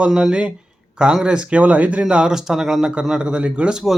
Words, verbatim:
ನಲ್ಲಿ ಕಾಂಗ್ರೆಸ್ ಕೇವಲ ಐದರಿಂದ ಆರು ಸ್ಥಾನಗಳನ್ನು ಕರ್ನಾಟಕದಲ್ಲಿ ಗಳಿಸಬಹುದು.